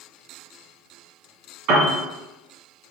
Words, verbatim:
(no speech)